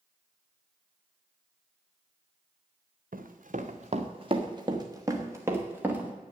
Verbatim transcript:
(no speech)